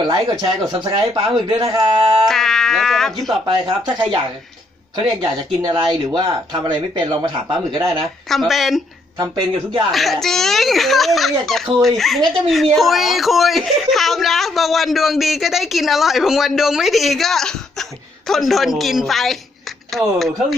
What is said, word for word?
กดไลค์กดแชร์กด ซับสไครบ์ ปลาหมึกด้วยนะครับแล้วเจอกันคลิปต่อไปครับถ้าใครอยากเขาเรียกอยากจะกินอะไรหรือว่าทำอะไรไม่เป็นลองมาถามปลาหมึกก็ได้นะทำเป็นทำเป็นกับทุกอย่างเลยจริงอยากจะคุยนี่จะมีเมียคุยคุยทำนะบางวันดวงดีก็ได้กินอร่อยบางวันดวงไม่ดีก็ทนทนกินไปโอ้เขา